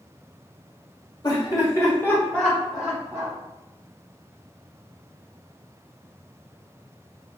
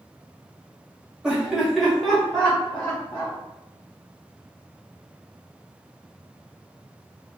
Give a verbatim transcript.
(no speech)